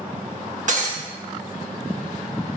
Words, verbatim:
(no speech)